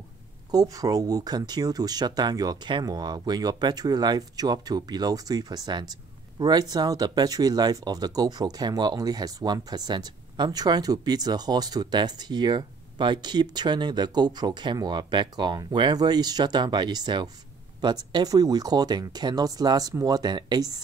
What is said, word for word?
GoPro will continue to shut down your camera when your battery life drops to below three percent. Right now, the battery life of the GoPro camera only has one percent. I'm trying to beat the horse to death here, but I keep turning the GoPro camera back on whenever it shuts down by itself. But every recording cannot last more than eight seconds.